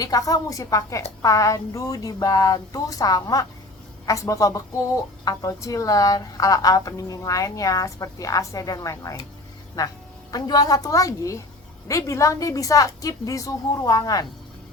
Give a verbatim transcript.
Jadi kakak mesti pakai pandu dibantu sama es botol beku atau chiller, alat-alat pendingin lainnya seperti A C dan lain-lain. Nah, penjual satu lagi, dia bilang dia bisa keep di suhu ruangan.